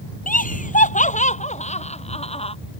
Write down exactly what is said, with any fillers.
(no speech)